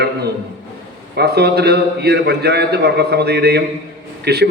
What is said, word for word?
വാസ്തവത്തിൽ ഈ ഒരു പഞ്ചായത്ത് ഭരണസമിതിയുടെയും കൃഷി